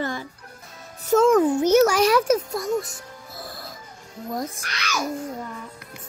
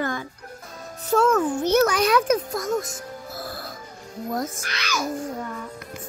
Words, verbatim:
God. For real, I have to follow. What's that?